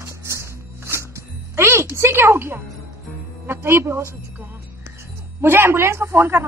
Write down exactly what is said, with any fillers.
इसे क्या हो गया? लगता है ये बेहोश हो चुका है। मुझे एम्बुलेंस को फोन करना